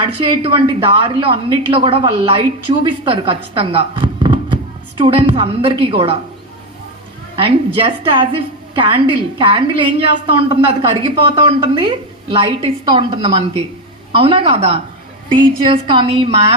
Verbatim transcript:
నడిచేటువంటి దారిలో అన్నిట్లో కూడా వాళ్ళు లైట్ చూపిస్తారు ఖచ్చితంగా స్టూడెంట్స్ అందరికీ కూడా. And just as if candle candle ఏం చేస్తూ ఉంటుంది, అది కరిగిపోతూ ఉంటుంది, లైట్ ఇస్తూ ఉంటుంది మనకి, అవునా కదా? టీచర్స్ కానీ మ్యామ్